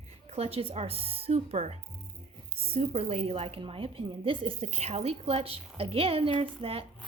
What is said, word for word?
Clutches are super, super ladylike in my opinion. This is the Cali clutch. Again, there's that